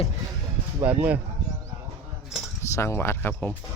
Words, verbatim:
บาทเมื่อสร้างบาทครับผม